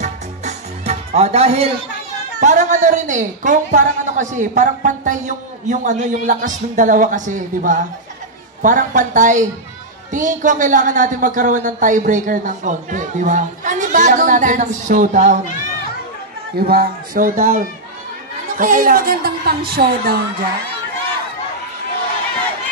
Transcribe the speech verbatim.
Oh, dahil parang ano rin eh, kung parang ano kasi, parang pantay yung yung ano, yung lakas ng dalawa kasi, di ba? Parang pantay. Tingin ko kailangan natin magkaroon ng tiebreaker ng konti, di ba? Kailangan natin ng showdown. Di ba? Showdown. Ano kaya yung magandang pang showdown dyan?